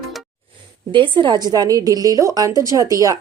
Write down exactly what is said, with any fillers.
దేశ రాజధాని ఢిల్లీలో అంతర్జాతీయ